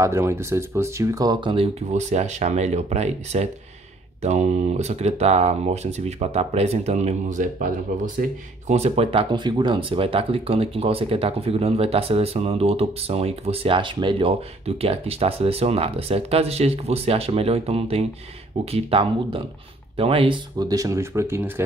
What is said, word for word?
padrão aí do seu dispositivo e colocando aí o que você achar melhor para ele, certo? Então, eu só queria estar tá mostrando esse vídeo para estar tá apresentando mesmo os apps padrão para você. E como você pode estar tá configurando, você vai estar tá clicando aqui em qual você quer estar tá configurando, vai estar tá selecionando outra opção aí que você acha melhor do que a que está selecionada, certo? Caso esteja que você acha melhor, então não tem o que está mudando. Então é isso, vou deixando o vídeo por aqui, não esquece